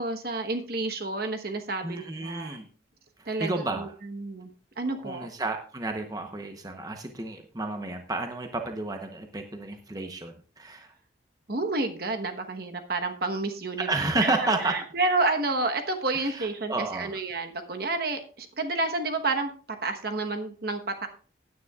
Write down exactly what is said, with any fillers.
O sa inflation na sinasabi nila, Mm. Ikaw talagang ba? ano ano Kung po? sa kunyari kung ako ay isang, ah, simpleng mamamayan, paano mo ipapaliwanag ang epekto ng inflation? Oh my God, napakahirap parang pang Miss Universe. Pero ano, eto po yung inflation kasi ano Oo. yan, 'pag kunyari kadalasan 'di ba parang pataas lang naman ng patak